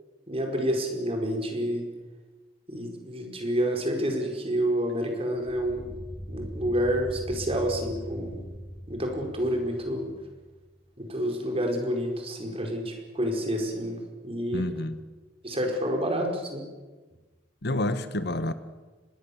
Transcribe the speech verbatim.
me abri assim a mente e, e tive a certeza de que o América é um lugar especial assim, com muita cultura e muito, muitos lugares bonitos assim pra gente conhecer assim e Uhum. de certa forma baratos, né? Eu acho que é barato.